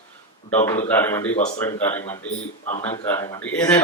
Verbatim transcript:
డబ్బులు కానివ్వండి, వస్త్రం కానివ్వండి, అన్నం కానివ్వండి, ఏదైనా